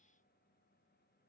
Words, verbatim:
(no speech)